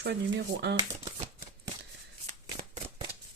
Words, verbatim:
Choix numéro un.